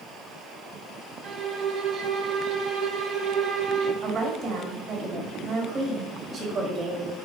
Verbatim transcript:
A right down, regular, not a queen, she quoted gaily.